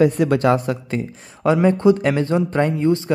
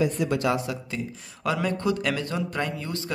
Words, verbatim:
पैसे बचा सकते हैं। और मैं खुद अमेज़ॉन प्राइम यूज़ कर